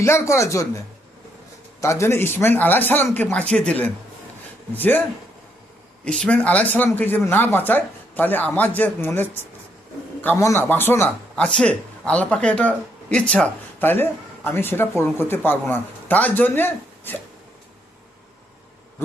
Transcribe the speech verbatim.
Clear করার জন্য তার জন্য ইসমাইল আলাইহিস সালামকে বাঁচিয়ে দিলেন, যে ইসমাইল আলাইহিস সালামকে যদি না বাঁচায় তাহলে আমার যে মনের কামনা বাসনা আছে, আল্লাহ পাকে এটা ইচ্ছা, তাহলে আমি সেটা পূরণ করতে পারবো না। তার জন্যে